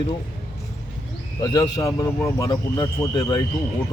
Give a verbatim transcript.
ప్రజాస్వామ్యంలో మనకున్నటువంటి right vote